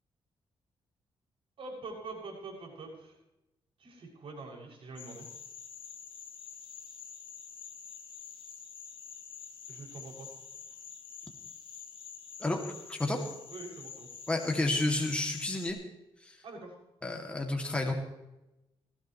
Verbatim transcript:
Hop, hop, hop, hop, hop, hop, hop. Tu fais quoi dans la vie? Je t'ai jamais demandé. Je t'entends pas. Allô? Tu m'entends? Oui, oui, c'est bon, c'est bon. Ouais, ok, je, je- je suis cuisinier. Ah, d'accord. Euh, donc je travaille dans